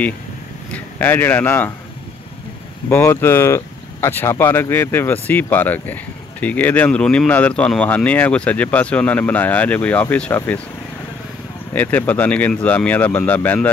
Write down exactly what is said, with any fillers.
ਇਹ ਜਿਹੜਾ ना बहुत अच्छा पार्क है तो वसी पार्क है, ठीक है। ये अंदरूनी मनाजर तुहानू वहाने है, कोई सज्जे पासे उन्होंने बनाया है जो कोई ऑफिस शाफिस, इत्थे पता नहीं कि इंतजामिया का बंदा बहंदा